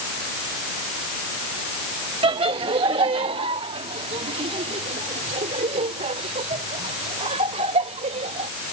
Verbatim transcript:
(no speech)